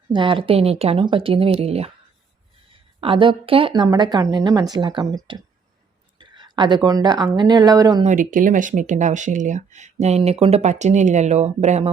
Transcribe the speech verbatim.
നേരത്തെ എണീക്കാനോ പറ്റിയെന്ന് വരില്ല. അതൊക്കെ നമ്മുടെ കണ്ണിന് മനസ്സിലാക്കാൻ പറ്റും. അതുകൊണ്ട് അങ്ങനെയുള്ളവരൊന്നും ഒരിക്കലും വിഷമിക്കേണ്ട ആവശ്യമില്ല. ഞാൻ എന്നെക്കൊണ്ട് പറ്റുന്നില്ലല്ലോ, ബ്രഹ്മ